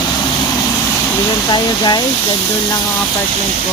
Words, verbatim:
Dito tayo guys. Doon lang ang apartment ko.